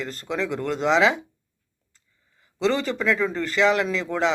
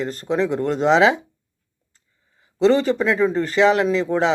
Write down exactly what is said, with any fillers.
తెలుసుకొని గురువుల ద్వారా గురువు చెప్పినటువంటి విషయాలన్నీ కూడా